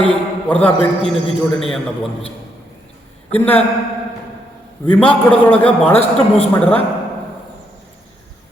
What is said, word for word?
ವರದಾ ಬೇಡ್ತಿ ನದಿ ಜೋಡಣೆ ಅನ್ನೋದು ಒಂದು ವಿಷಯ. ಇನ್ನು ವಿಮಾ ಕೊಡೋದ್ರೊಳಗೆ ಭಾಳಷ್ಟು ಮೋಸ ಮಾಡ್ಯಾರ.